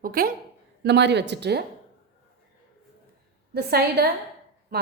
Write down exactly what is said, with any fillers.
okay, இந்த மாதிரி வச்சுட்டு இந்த சைடை